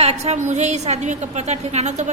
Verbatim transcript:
अच्छा मुझे इस आदमी का पता ठिकाना तो